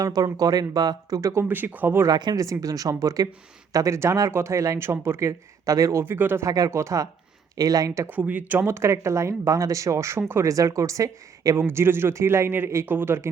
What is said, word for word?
পালন করেন বা টুকটাক কম বেশি খবর রাখেন রেসিং পিজন সম্পর্কে, তাদের জানার কথা এই লাইন সম্পর্কে, তাদের অভিজ্ঞতা থাকার কথা। এই লাইনটা খুবই চমৎকার একটা লাইন, বাংলাদেশে অসংখ্য রেজাল্ট করছে এবং জিরো জিরো থ্রি লাইনের এই কবুতর